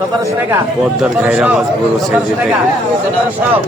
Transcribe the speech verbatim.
পদ্মার ঘাইরা মাছ বড় সাইজের দেখেন।